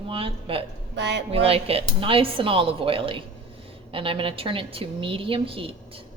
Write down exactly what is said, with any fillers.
want, but, but we like it nice and olive oily. And I'm going to turn it to medium heat.